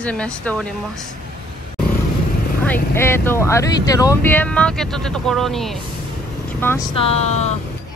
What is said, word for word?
始めしております。はい、えーと歩いてロンビエンマーケットってところに来ました。